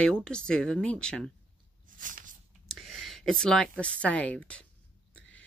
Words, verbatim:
They all deserve a mention. It's like The Saved.